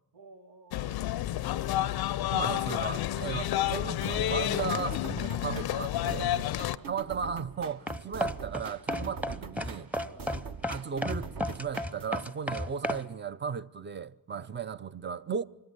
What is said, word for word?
たまたまあの暇やったから泊まってる時にちょっと遅れるって言って暇やったからそこに大阪駅にあるパンフレットでまあ暇やなと思ってみたらお